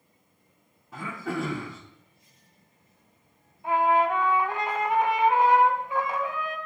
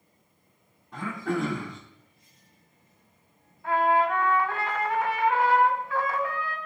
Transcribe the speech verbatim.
(no speech)